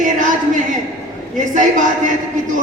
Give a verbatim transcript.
राज में है, ये सही बात है कि